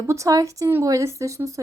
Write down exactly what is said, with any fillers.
Bu tarif için bu arada size şunu söyleyeyim.